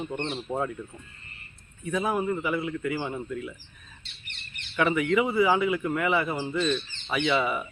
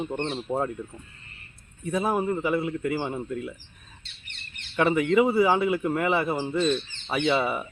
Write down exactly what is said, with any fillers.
தொடர்ந்து நம்ம போராடிட்டு இருக்கோம். இதெல்லாம் வந்து இந்த தலைவர்களுக்கு தெரியுமா என்னன்னு தெரியல. கடந்த இருபது ஆண்டுகளுக்கு மேலாக வந்து ஐயா